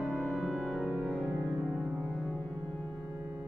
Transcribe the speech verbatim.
(no speech)